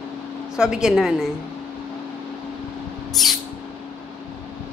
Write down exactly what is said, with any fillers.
சோபிக்கு என்ன வேணும்?